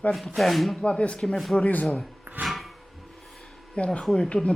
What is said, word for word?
Тепер по темі. Ну, два диски ми прорізали. Я рахую, тут не